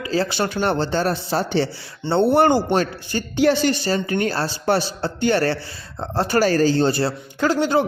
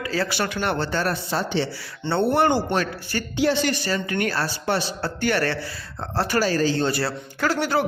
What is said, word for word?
એકસઠના વધારા સાથે નવ્વાણું પોઈન્ટ સિત્યાસી સેન્ટની આસપાસ અત્યારે અથડાઈ રહ્યો છે. ખેડૂત મિત્રો,